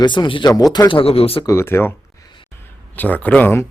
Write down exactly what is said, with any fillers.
그랬으면 진짜 못할 작업이 없을 것 같아요. 자, 그럼